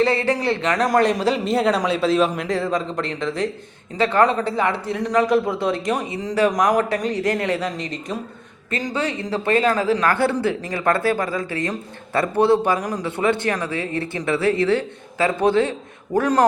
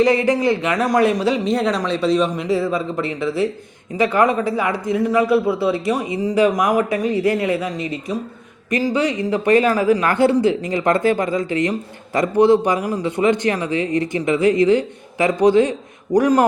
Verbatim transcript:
சில இடங்களில் கனமழை முதல் மிக கனமழை பதிவாகும் என்று எதிர்பார்க்கப்படுகின்றது. இந்த காலகட்டத்தில் அடுத்த இரண்டு நாட்கள் பொறுத்த வரைக்கும் இந்த மாவட்டங்களில் இதே நிலை தான் நீடிக்கும். பின்பு இந்த புயலானது நகர்ந்து, நீங்கள் படத்தை பார்த்தால் தெரியும், தற்போது பாருங்கள் இந்த சுழற்சியானது இருக்கின்றது. இது தற்போது உள்